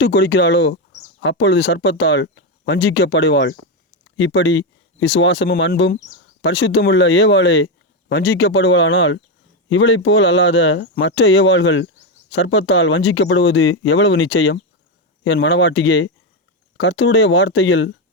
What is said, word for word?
விட்டு கொடுக்கிறாளோ அப்பொழுது சர்ப்பத்தால் வஞ்சிக்கப்படுவாள். இப்படி விசுவாசமும் அன்பும் பரிசுத்தமுள்ள ஏவாளே வஞ்சிக்கப்படுவாளானால் இவளைப் போல் அல்லாத மற்ற ஏவாள்கள் சர்ப்பத்தால் வஞ்சிக்கப்படுவது எவ்வளவு நிச்சயம்? என் மனவாட்டியே, கர்த்தருடைய வார்த்தையில்